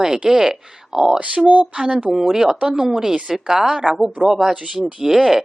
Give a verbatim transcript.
에게 어, 심호흡하는 동물이 어떤 동물이 있을까 라고 물어봐 주신 뒤에